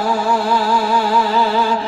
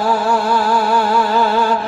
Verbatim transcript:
(no speech)